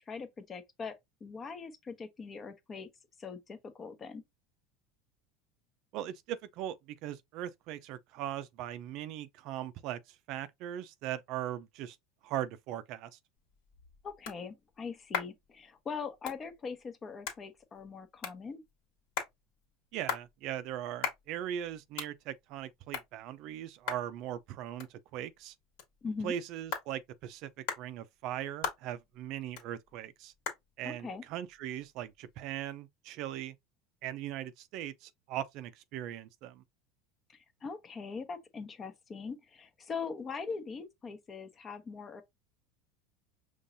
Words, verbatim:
try to predict, but why is predicting the earthquakes so difficult then? Well, it's difficult because earthquakes are caused by many complex factors that are just hard to forecast. Okay, I see. Well, are there places where earthquakes are more common? Yeah, yeah, there are areas near tectonic plate boundaries are more prone to quakes. Hmm. Places like the Pacific Ring of Fire have many earthquakes, and Okay. countries like Japan, Chile, and the United States often experience them. Okay, that's interesting. So, why do these places have more